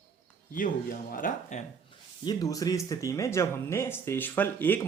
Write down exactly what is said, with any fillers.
ये हो गया हमारा m। ये दूसरी स्थिति में जब हमने शेषफल एक